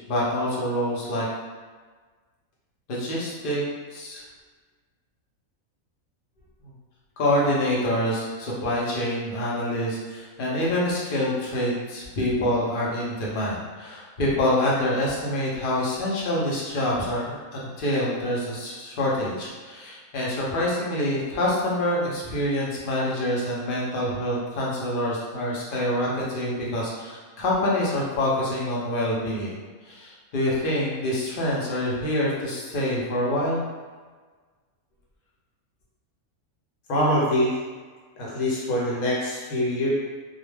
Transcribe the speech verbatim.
but also roles like logistics coordinators, supply chain analysts, and even skilled tradespeople are in demand. People underestimate how essential these jobs are until there's a shortage. And surprisingly, customer experience managers and mental health counselors are skyrocketing because companies are focusing on well being. Do you think these trends are here to stay for a while? Probably, at least for the next few years.